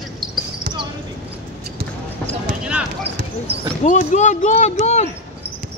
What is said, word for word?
Good, good, good, good.